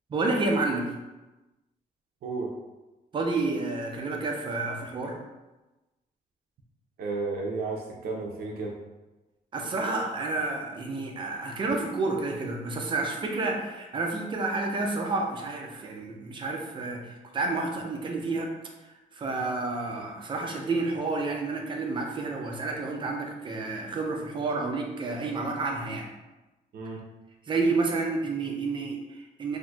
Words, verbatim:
بقول لك ايه يا معلم؟ قول. فاضي آه، اكلمك كده في في حوار. آه، ايه عايز تتكلم في ايه كده؟ الصراحه انا يعني آه، هكلمك في الكوره كده كده، بس أصل عشان فكره. انا في كده حاجه كده الصراحه، مش عارف يعني مش عارف آه، كنت قاعد مع واحد صاحبي بنتكلم فيها. فصراحه شدني الحوار، يعني ان انا اتكلم معاك فيها لو اسالك لو انت عندك آه، خبره في الحوار او ليك آه، اي معلومات عنها يعني. امم زي مثلا ان ان ان